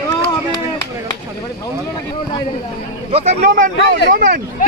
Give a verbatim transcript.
No man, no, no man.